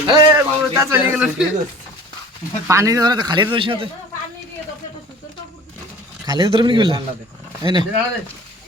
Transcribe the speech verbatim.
পানি ধরে খালি ধরিস না, খালি ধরবি না।